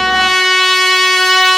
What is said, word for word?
(no speech)